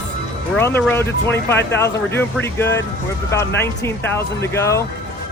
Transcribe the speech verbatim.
We're on the road to twenty-five thousand. We're doing pretty good. We have about nineteen thousand to go.